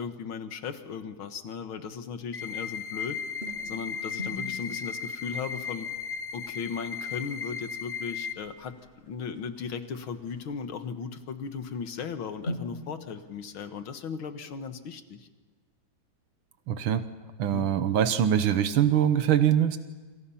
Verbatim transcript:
irgendwie meinem Chef irgendwas, ne? Weil das ist natürlich dann eher so blöd, sondern dass ich dann wirklich so 'n bisschen das Gefühl habe von: „Okay, mein Können wird jetzt wirklich äh, hat 'ne 'ne direkte Vergütung und auch 'ne gute Vergütung für mich selber und einfach nur Vorteile für mich selber.“ Und das wäre mir, glaube ich, schon ganz wichtig. Okay. Äh, und weißt du schon, in welche Richtung du ungefähr gehen willst?